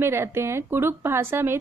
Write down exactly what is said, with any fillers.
में रहते हैं। कुडुख भाषा में